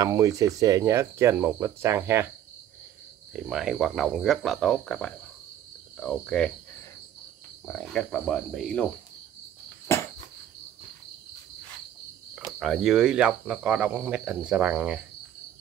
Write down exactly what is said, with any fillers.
năm mươi xê xê nhớ trên một lít xăng ha. Thì máy hoạt động rất là tốt các bạn. Ok, máy rất là bền bỉ luôn. Ở dưới lốc nó có đóng Made in Sa Bằng nha.